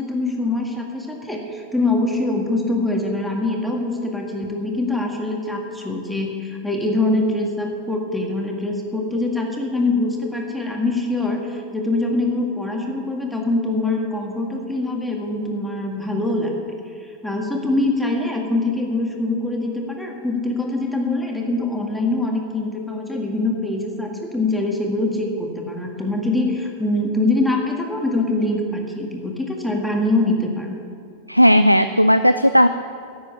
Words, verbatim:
তুমি সময়ের সাথে, সাথে তুমি অবশ্যই অভ্যস্ত হয়ে যাবে। আর আমি এটাও বুঝতে পারছি যে তুমি কিন্তু আসলে চাচ্ছ যে আ এই ধরনের ড্রেস আপ করতে, এই ধরনের ড্রেস পড়তে যে চাচ্ছ সেটা আমি বুঝতে পারছি। আর আমি সিউর যে তুমি যখন এগুলো পড়া শুরু করবে তখন তোমার কমফোর্ট ও ফিল হবে এবং তোমার ভালোও লাগবে। আ সো তুমি চাইলে এখন থেকে এগুলো শুরু করে দিতে পারো। আর কুর্তির কথা যেটা বললে এটা কিন্তু অনলাইনেও অনেক কিনতে পাওয়া যায়। বিভিন্ন পেজেস আছে। তুমি চাইলে সেগুলো চেক করতে পারো। আর তোমার যদি উম তুমি যদি না পেয়ে থাকো আমি তোমাকে লিংক পাঠিয়ে দিব। ঠিক আছে? আর বানিয়েও নিতে পারো। হ্যাঁ, হ্যাঁ, তোমার কাছে তা